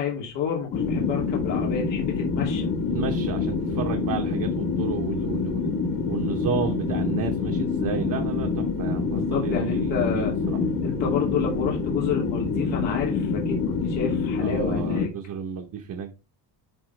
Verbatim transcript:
هاي مشوار ما كنتش بحب اركب العربيه، تحب تتمشى تتمشى عشان تتفرج بقى على الحاجات والطرق وال... وال... والنظام بتاع الناس ماشي ازاي. لا لا لا تحفه يعني بالظبط. يعني انت انت برضه لما رحت جزر المالديف انا عارف اكيد كنت شايف حلاوه هناك. جزر المالديف هناك